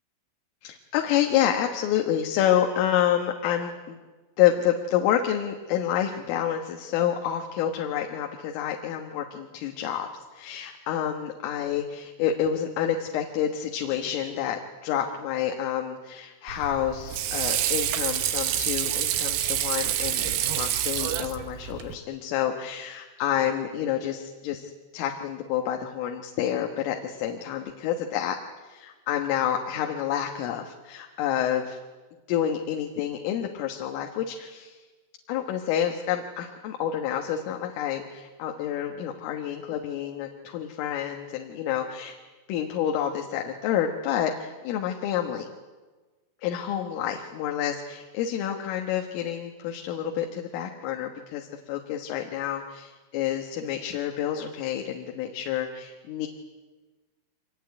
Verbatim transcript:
Okay, yeah, absolutely. So, um, I'm the the the work and and life balance is so off kilter right now because I am working two jobs. Um, I it, it was an unexpected situation that dropped my um house uh income from two incomes to one and the responsibility Oh, fell that's on good. my shoulders. And so I'm, you know, just just tackling the bull by the horns there, but at the same time because of that I'm now having a lack of of doing anything in the personal life, which I don't want to say it's I'm I'm I'm older now, so it's not like I'm out there, you know, partying, clubbing, uh, twenty friends, and you know, being pulled all this, that, and the third. But you know, my family and home life, more or less, is you know kind of getting pushed a little bit to the back burner because the focus right now is to make sure bills are paid and to make sure